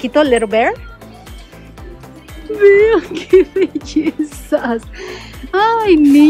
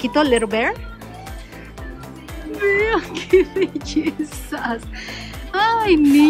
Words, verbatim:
Ito, little bear? Real cute Jesus. I need